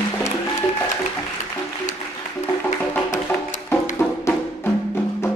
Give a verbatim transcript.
(no speech)